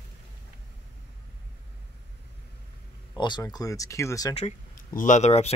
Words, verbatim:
Also includes keyless entry, leather upstairs.